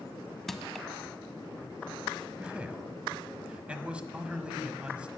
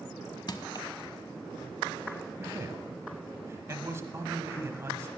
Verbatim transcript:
pale, and was utterly and